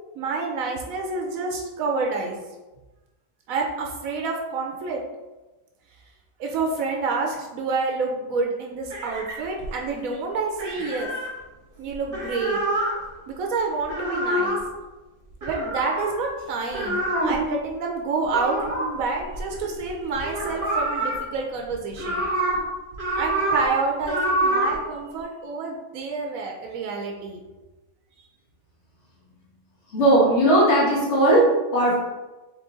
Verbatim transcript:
My niceness is just covered eyes. I am afraid of conflict. If a friend asks, do I look good in this outfit? And they don't, I say yes. You look great. Because I want to be nice. But that is not kind. I'm letting them go out looking bad just to save myself from a difficult conversation. I'm prioritizing my comfort over their re- reality. Whoa, you know that is called or